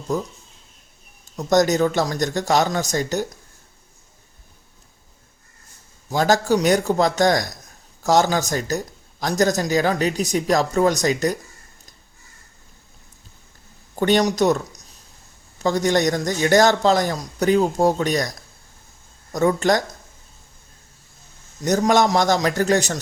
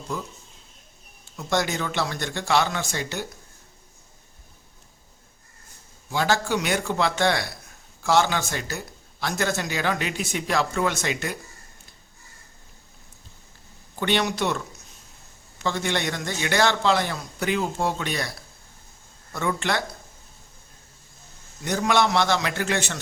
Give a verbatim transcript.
முப்பது அடி ரோட்டில் அமைஞ்சிருக்கு. Corner site. வடக்கு மேற்கு பார்த்த கார்னர் சைட்டு. அஞ்சரை சென்ட் இடம். DTCP approval site. குடியமுத்தூர் பகுதியில் இருந்து இடையார்பாளையம் பிரிவு போகக்கூடிய ரூட்டில் நிர்மலா மாதா மெட்ரிகுலேஷன்